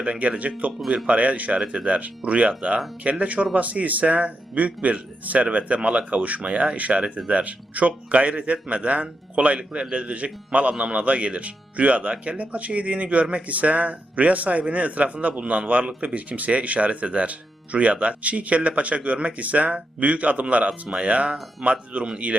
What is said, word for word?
gelecek toplu bir paraya işaret eder rüyada. Kelle çorbası ise büyük bir servete, mala kavuşmaya işaret eder. Çok gayret etmeden kolaylıkla elde edilecek mal anlamına da gelir. Rüyada kelle paça yediğini görmek ise rüya sahibinin etrafında bulunan varlıklı bir kimseye işaret eder. Rüyada çiğ kelle paça görmek ise büyük adımlar atmaya, maddi durumun iyileşmeye